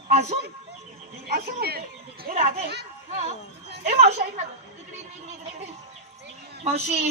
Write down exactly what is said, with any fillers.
अजून असं हे राधे ए मावशी ऐक ना इकडे इकडे इकडे इकडे मावशी